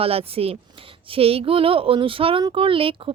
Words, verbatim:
ফল আছে, সেইগুলো অনুসরণ করলে খুব